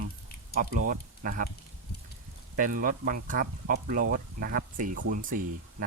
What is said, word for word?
ออฟโรดนะครับเป็นรถบังคับออฟโรดนะครับสี่คูณสี่นะ